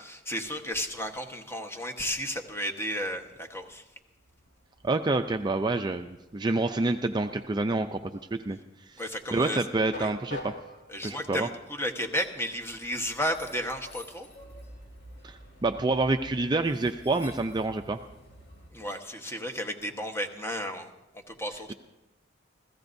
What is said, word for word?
c'est sûr que si tu rencontres une conjointe ici, ça peut aider euh, la cause. Ok, ok, bah ouais, je, je vais me renseigner peut-être dans quelques années, encore pas tout de suite, mais, ouais, fait comme mais ouais, ça peut être un peu, je sais pas. Je vois que t'aimes beaucoup le Québec, mais les, les hivers, ça te dérange pas trop? Bah pour avoir vécu l'hiver, il faisait froid, mais ça me dérangeait pas. Ouais, c'est vrai qu'avec des bons vêtements, on, on peut passer au